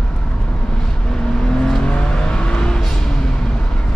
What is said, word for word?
(no speech)